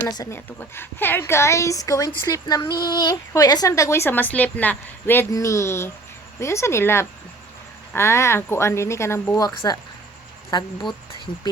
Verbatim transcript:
Nasa niya tukod. Here guys, going to sleep na me. Hoy, asan dagoy sa ma-sleep na with me? Mayon sa nila. Ah, ang kuan din ni kanang buwak sa sagbot.